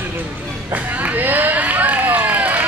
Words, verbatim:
Yeah.